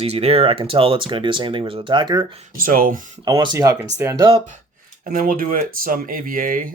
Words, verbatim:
easy there. I can tell it's going to be the same thing as an attacker. So I want to see how it can stand up. And then we'll do it some A V A